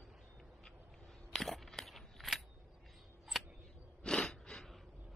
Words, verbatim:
(no speech)